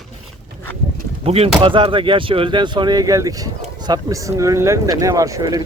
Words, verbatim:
Bugün pazarda gerçi öğleden sonraya geldik. Satmışsın ürünlerin de ne var şöyle bir